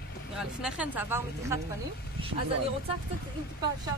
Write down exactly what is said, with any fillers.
נראה, לפני כן זה עבר מתיחת פנים, אז אני רוצה קצת, אם טיפה אפשר